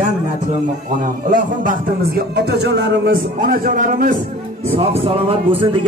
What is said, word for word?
Natim onam. Ilohim baxtimizga otajonlarimiz, onajonlarimiz sog' salomat bo'lsin degan